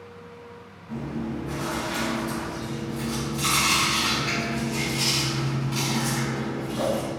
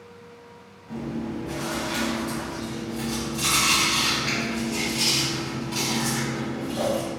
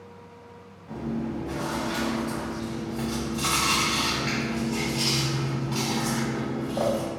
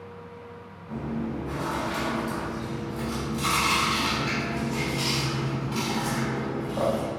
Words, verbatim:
(no speech)